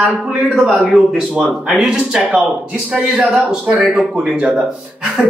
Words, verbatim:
Calculate the value of this one and you just check out. जिसका ये ज्यादा उसका rate of cooling ज्यादा